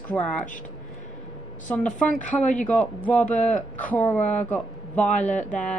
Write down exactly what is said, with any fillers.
scratched. So on the front cover you got Robert, Cora, got Violet there.